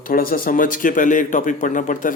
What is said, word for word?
थोड़ा सा समझ के पहले एक टॉपिक पढ़ना पड़ता है,